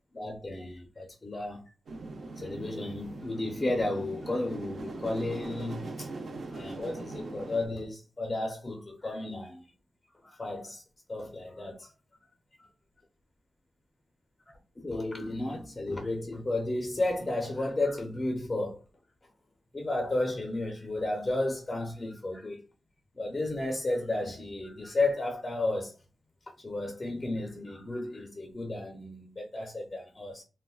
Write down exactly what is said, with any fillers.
that um, particular celebration with the fear that we will call we will be calling uh, what is it called, all these other school to come in and fight stuff like that. So we did not celebrate it. But the set that she wanted to build for, if I thought she knew, she would have just cancelled it for good. But this next set that she, the set after us, she was thinking is a good, is a good and better set than us.